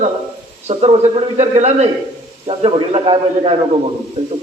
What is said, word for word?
सत्तर वर्षात पण विचार केला नाही की आमच्या भगिनीला काय पाहिजे काय नको म्हणून.